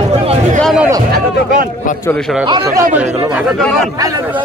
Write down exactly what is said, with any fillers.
সাতচল্লিশশো টাকা হয়ে গেল।